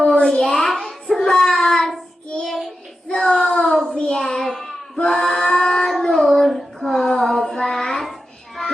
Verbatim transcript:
smorskie zowie ponurkować.